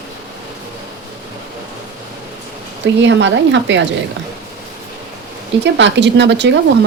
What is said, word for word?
तो ये हमारा यहाँ पे आ जाएगा। ठीक है, बाकी जितना बचेगा वो हम